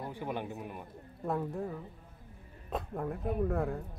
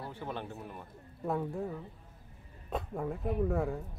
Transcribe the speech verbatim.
सोरबा लांदोंमोन नामा? लांदों लांनायफ्रा बुंदों आरो